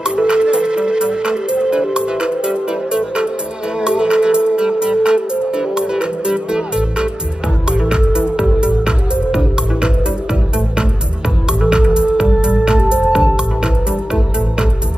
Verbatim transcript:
(no speech)